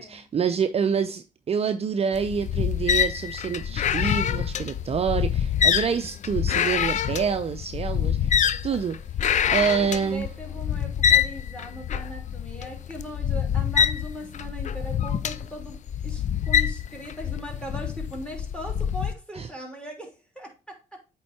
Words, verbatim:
Mas, mas eu adorei aprender sobre o sistema digestivo, respiratório, adorei isso tudo, saber a pele, as células, tudo. Uh... Teve uma época de exame para anatomia que nós andámos uma semana inteira com o corpo todo com escritas de marcadores, tipo, neste osso, como é que se chama? E aqui...